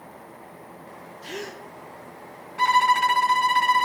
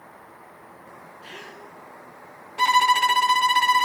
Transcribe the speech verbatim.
(no speech)